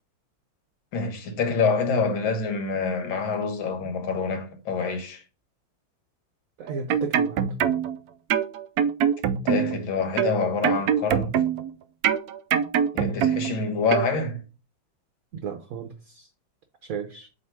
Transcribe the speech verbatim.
ماشي، تتاكل لوحدها ولا لازم آه، معاها رز أو مكرونة أو عيش؟ لا، هي بتتاكل لوحدها. تتاكل لوحدها وعبارة عن كرب. يعني بتتحشي من جواها حاجة؟ لا خالص. حشاش.